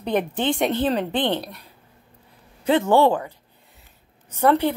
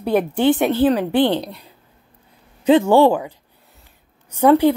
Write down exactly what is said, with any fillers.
be a decent human being. Good Lord. Some people